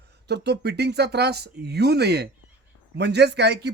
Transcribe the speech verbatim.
तर तो पिटिंगचा त्रास येऊ नये. म्हणजेच काय की